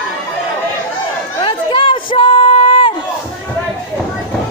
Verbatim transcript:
Let's go, Sean!